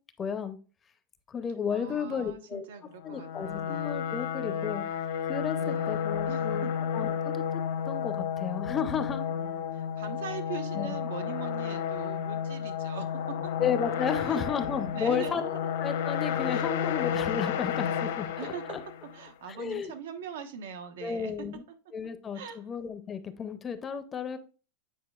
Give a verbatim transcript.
고요. 그리고 월급을 아 이제 진짜 탔으니까 이제 선물도 해 그렇구나. 드리고 그랬을 때가 좀 가장 뿌듯했던 것 같아요. 음. 감사의 네. 표시는 뭐니 뭐니 해도 물질이죠. 네 맞아요. "뭘 사 네. 줬어?" 했더니 그냥 현금으로 달라고 해 가지고. 아버님 참 현명하시네요. 네. 네. 그래서 두 분한테 이렇게 봉투에 따로따로 해